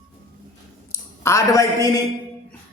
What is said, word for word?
आठ बाय तीन